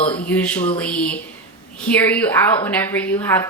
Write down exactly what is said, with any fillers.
usually hear you out whenever you have